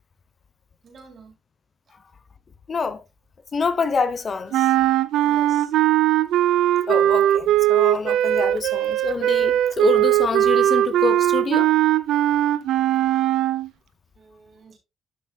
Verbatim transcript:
No, no. No, it's no Punjabi songs. Yes. Oh, okay. So no Punjabi songs. Only Urdu songs. You listen to Coke Studio. Mm,